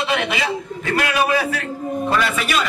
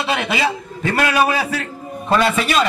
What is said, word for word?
Con la señora.